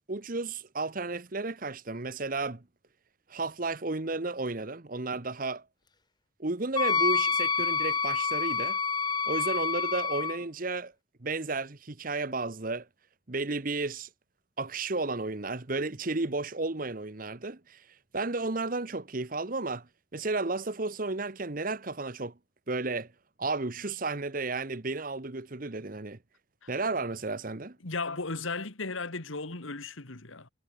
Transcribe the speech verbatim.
Ucuz alternatiflere kaçtım. Mesela Half-Life oyunlarını oynadım. Onlar daha uygundu ve bu iş sektörün direkt başlarıydı. O yüzden onları da oynayınca benzer hikaye bazlı belli bir akışı olan oyunlar, böyle içeriği boş olmayan oyunlardı. Ben de onlardan çok keyif aldım ama mesela Last of Us'ı oynarken neler kafana çok böyle abi şu sahnede yani beni aldı götürdü dedin hani. Neler var mesela sende? Ya bu özellikle herhalde Joel'un ölüşüdür ya.